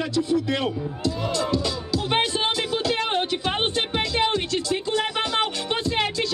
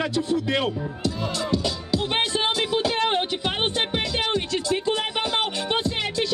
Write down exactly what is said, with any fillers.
te fudeu. O verso não me fudeu, eu te falo, cê perdeu e te explico, leva mal. Você é bicho